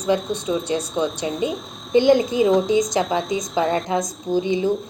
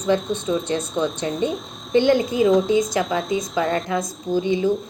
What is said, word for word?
వరకు స్టోర్ చేసుకోవచ్చండి. పిల్లలకి రోటీస్, చపాతీస్, పరాఠాస్, పూరీలు